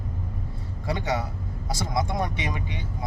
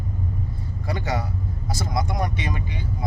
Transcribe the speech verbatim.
కనుక అసలు మతం అంటే ఏమిటి?